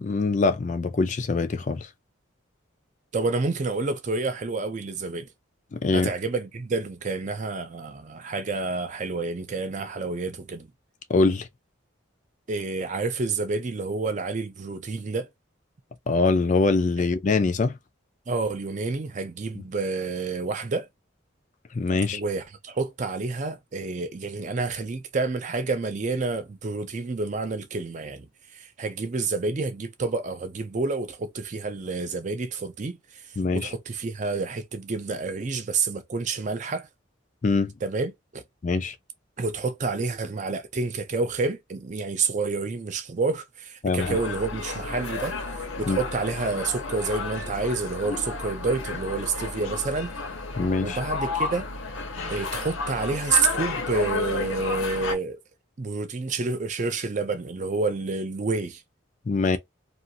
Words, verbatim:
مم، لا ما باكلش زبادي خالص. طب انا ممكن اقول لك طريقه حلوه قوي للزبادي، ايه؟ هتعجبك جدا، وكانها حاجه حلوه يعني، كانها حلويات وكده. قول لي. إيه، عارف الزبادي اللي هو العالي البروتين ده؟ اه، اللي هو اليوناني صح؟ اه اليوناني. هتجيب آه، واحده، ماشي. وهتحط عليها آه، يعني انا هخليك تعمل حاجه مليانه بروتين بمعنى الكلمه يعني. هتجيب الزبادي، هتجيب طبق او هتجيب بوله وتحط فيها الزبادي، تفضيه، ماشي. وتحط فيها حته جبنه قريش بس ما تكونش مالحه. مم. تمام. ماشي. وتحط عليها معلقتين كاكاو خام، يعني صغيرين مش كبار، الكاكاو اللي تمام. هو مش محلي ده. مم. وتحط عليها سكر زي ما انت عايز، اللي هو السكر الدايت اللي هو الاستيفيا مثلا. ماشي. وبعد كده آه، تحط عليها سكوب آه، بروتين شير- شيرش اللبن اللي هو ال- الواي. ماشي.